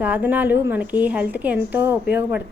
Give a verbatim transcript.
సాధనాలు మనకి హెల్త్కి ఎంతో ఉపయోగపడతాయి.